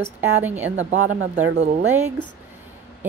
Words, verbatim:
Just adding in the bottom of their little legs